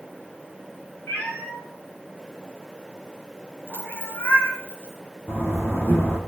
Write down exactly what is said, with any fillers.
(no speech)